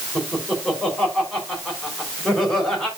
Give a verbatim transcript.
(no speech)